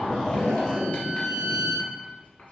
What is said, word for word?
(no speech)